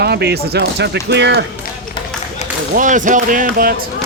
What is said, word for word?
On base, the Chanticleer. It was held in, but